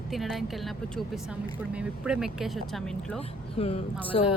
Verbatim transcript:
తినడానికి వెళ్ళినప్పుడు చూపిస్తాము. ఇప్పుడు మేము ఇప్పుడే మెక్కేసి వచ్చాము ఇంట్లో. సో